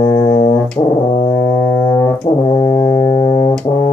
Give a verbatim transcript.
(no speech)